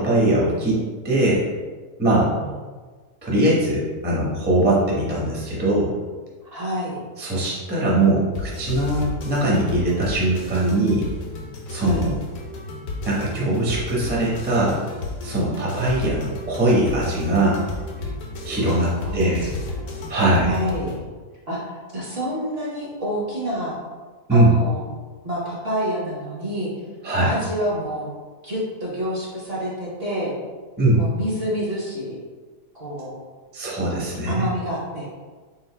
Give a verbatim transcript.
パイヤを切って、まあ、とりあえず、あの、頬張ってみたんですけど、はい。そしたらもう口の中に入れた瞬間に、その、なんか凝縮された、そのパパイヤの濃い味が広がって、はい。はい。あ、じゃ、そんなに大きな、うん。あの、ま、パパイヤなのに、はい。味はもうぎゅっと凝縮されてて、もううん。みずみずしい、こう、そうですね。甘みがあって。